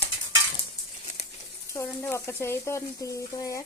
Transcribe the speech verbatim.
చూడండి, ఒక చేయితో తీయటమే